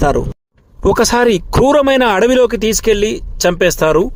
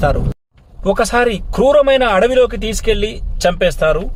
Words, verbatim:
చేస్తారు. ఒకసారి క్రూరమైన అడవిలోకి తీసుకెళ్లి చంపేస్తారు.